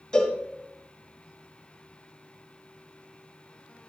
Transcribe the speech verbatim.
(no speech)